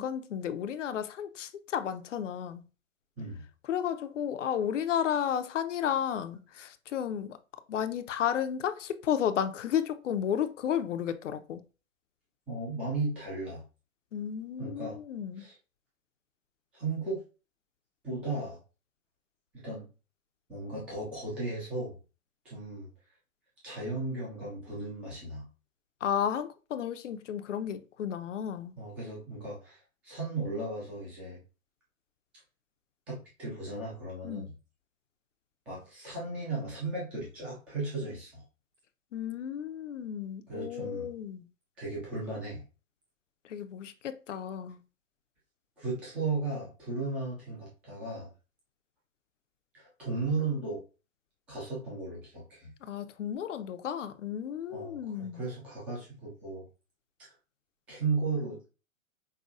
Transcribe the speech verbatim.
관광지인데 우리나라 산 진짜 많잖아. 음. 그래가지고 아 우리나라 산이랑 좀 많이 다른가 싶어서 난 그게 조금 모르 그걸 모르겠더라고. 어, 많이 달라. 그러니까 음, 한국보다 일단 뭔가 더 거대해서 좀 자연경관 보는 맛이 나. 아 한국보다 훨씬 좀 그런 게 있구나. 어, 그래서 뭔가 산 올라가서 이제 딱 밑을 보잖아. 음, 그러면은 막 산이나 막 산맥들이 쫙 펼쳐져 있어. 음, 그래서 좀 오, 되게 볼만해. 되게 멋있겠다. 그 투어가 블루마운틴 갔다가 동물원도 갔었던 걸로 기억해. 아 동물원도가? 어, 그래- 음, 그래서 가가지고 뭐 캥거루